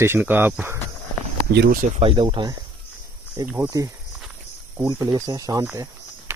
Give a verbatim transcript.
Station का आप ज़रूर से फ़ायदा उठाएं। एक बहुत ही कूल प्लेस है, शांत है।